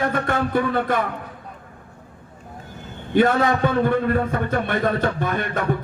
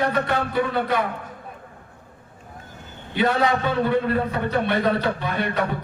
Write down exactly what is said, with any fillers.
काम करू नका, याला आपण उरण विधानसभेच्या मैदानाच्या बाहेर टाकू.